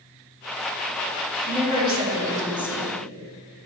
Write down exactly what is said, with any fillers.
Never reciprocated, honestly.